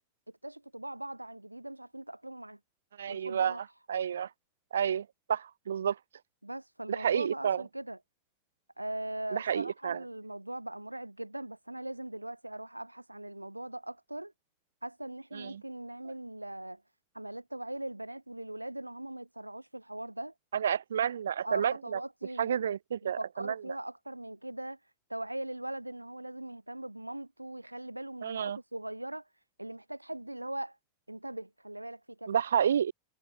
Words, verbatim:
اكتشفوا طباع بعض عن جديده مش عارفين يتاقلموا معاها. ايوه ايوه ايوه صح بالظبط. بس ده حقيقي فالموضوع عشان فعلا. كده آه ده حقيقي خلاص كده فعلا. الموضوع بقى مرعب جدا، بس انا لازم دلوقتي اروح ابحث عن الموضوع ده اكتر. حاسه ان احنا مم. ممكن نعمل آه، حملات توعيه للبنات وللولاد ان هم ما يتسرعوش في الحوار ده. انا اتمنى اه اتمنى خطوات بحاجه زي كده، خطوات اتمنى. فيها اكتر من كده. توعية للولد ان هو لازم يهتم بمامته ويخلي باله من الحاجات مم. الصغيرة اللي محتاج حد اللي هو انتبه خلي بالك في ده كذا. حقيقي